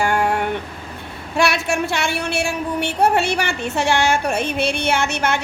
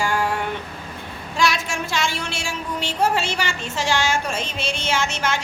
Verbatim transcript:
राज कर्मचारियों ने रंगभूमि को भली भांति सजाया तो रही भेरी आदि बाजे